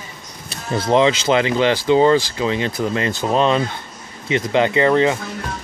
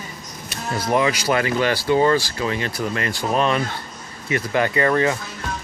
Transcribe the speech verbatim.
There's large sliding glass doors going into the main salon. Here's the back area.